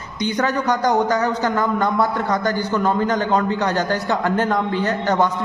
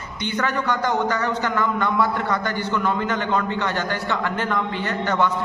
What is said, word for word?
तीसरा जो खाता होता है उसका नाम नाम मात्र खाता, जिसको नॉमिनल अकाउंट भी कहा जाता है। इसका अन्य नाम भी है अवास्तविक